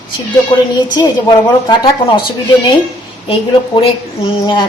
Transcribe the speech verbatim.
সিদ্ধ করে নিয়েছি। এই যে বড় বড় কাটা, কোনো অসুবিধে নেই। এইগুলো করে